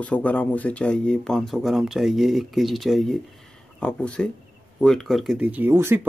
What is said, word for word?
दो सौ ग्राम उसे चाहिए, पाँच सौ ग्राम चाहिए, एक केजी चाहिए, आप उसे वेट करके दीजिए। उसी